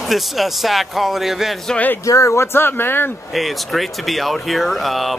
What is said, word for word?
this uh, S A C holiday event. So hey Gary, what's up, man? Hey, it's great to be out here. Um,